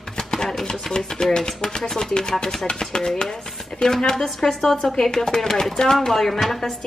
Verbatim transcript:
God, angels, Holy Spirits, what crystal do you have for Sagittarius? If you don't have this crystal, it's okay. Feel free to write it down while you're manifesting.